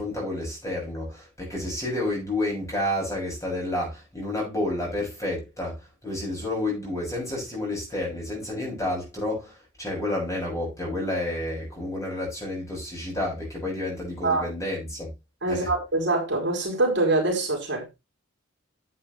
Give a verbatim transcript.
affronta quello esterno, perché se siete voi due in casa che state là in una bolla perfetta dove siete solo voi due senza stimoli esterni, senza nient'altro, cioè quella non è una coppia, quella è comunque una relazione di tossicità, perché poi diventa di Ah, codipendenza. Eh. esatto, esatto, ma soltanto che adesso c'è.